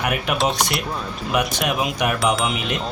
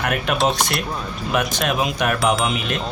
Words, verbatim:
আরেকটা বক্সে বাচ্চা এবং তার বাবা মিলে